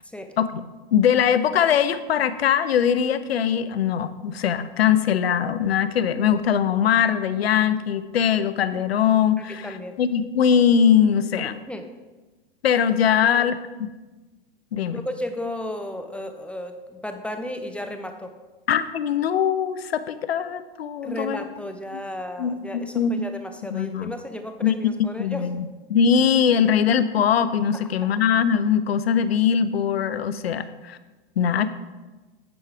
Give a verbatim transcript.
Sí. Ok. De la época de ellos para acá, yo diría que ahí, no, o sea, cancelado, nada que ver. Me gusta Don Omar, de Yankee, Tego, Calderón, A mí también. Nicky Queen, o sea, Hmm. pero ya, dime. Luego llegó eh, eh, Bad Bunny y ya remató. Ay, no, Sapegato, todo el... Remató ya, ya, eso fue ya demasiado. Y encima se llevó premios por ello. Sí, el rey del pop y no sé qué más, cosas de Billboard, o sea, nada.